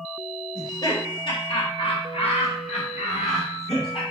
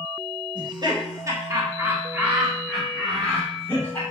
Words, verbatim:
(no speech)